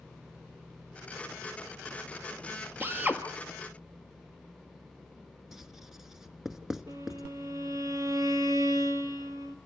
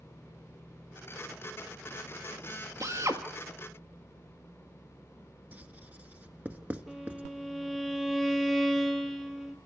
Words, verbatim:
(no speech)